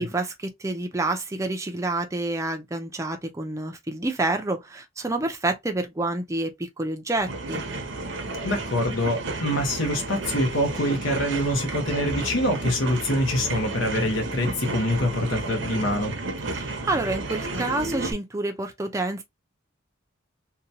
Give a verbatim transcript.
vaschette di plastica riciclate agganciate con fil di ferro sono perfette per guanti e piccoli oggetti. D'accordo, ma se lo spazio è poco e il carrello non si può tenere vicino, che soluzioni ci sono per avere gli attrezzi comunque a portata di mano? Allora, in quel caso cinture portautens